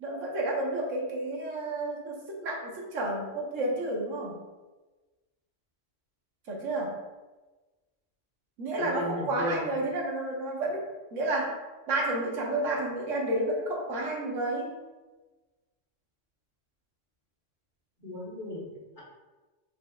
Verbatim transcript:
Được, vẫn phải đáp ứng được cái cái ờ, sức nặng, sức chở của con thuyền chứ đúng không? Chuẩn chưa? Nghĩa là nó không quá hai người, thế là nó, nó, nó vẫn nghĩa là ba thằng Mỹ trắng với ba thằng Mỹ đen đến vẫn không quá hai người. Bốn nghìn.